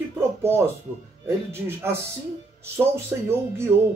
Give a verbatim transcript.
Que propósito? Ele diz, assim só o Senhor o guiou